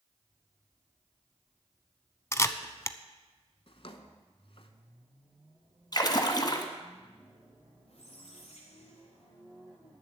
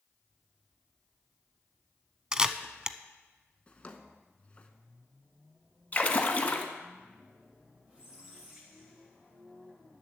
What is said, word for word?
(no speech)